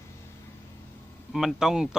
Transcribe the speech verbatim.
มันต้อง